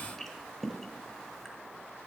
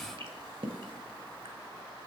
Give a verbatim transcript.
(no speech)